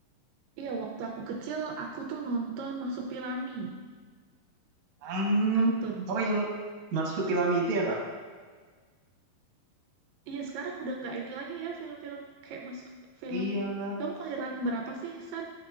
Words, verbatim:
Iya, waktu aku kecil aku tuh nonton Marsupilami. Hmm, Tahu tuh. oh yang Marsupilami itu ya kak? Iya, sekarang udah nggak ini lagi ya film-film kayak mas film. Iya, Kamu kelahiran berapa sih, San?